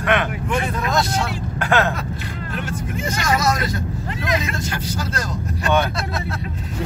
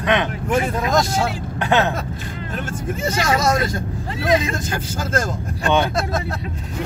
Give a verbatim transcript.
الوالد راه الشهر انا ما تقوليش شهر ولا شهر الوالد شحال في الشهر دابا